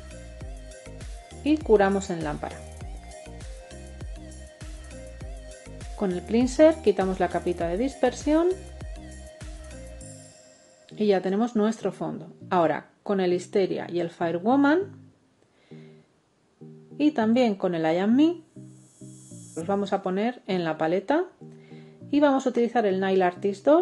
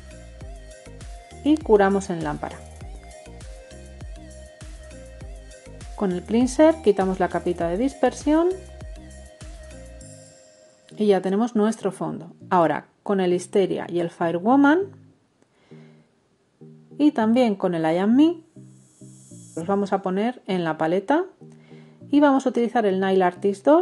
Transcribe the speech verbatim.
y curamos en lámpara. Con el cleanser quitamos la capita de dispersión y ya tenemos nuestro fondo. Ahora con el Hysteria y el Firewoman y también con el I Am Me los vamos a poner en la paleta y vamos a utilizar el Nail Artist dos